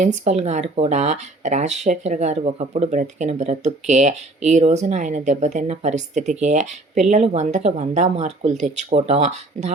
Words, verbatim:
principal గారు కూడా రాజశేఖర్ గారు ఒకప్పుడు బ్రతికిన బ్రతుక్కే ఈ రోజున ఆయన దెబ్బతిన్న పరిస్థితికే పిల్లలు వందకి వంద మార్కులు తెచ్చుకోవటం